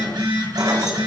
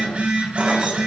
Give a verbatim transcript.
(no speech)